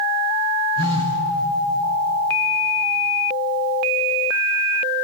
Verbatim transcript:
(no speech)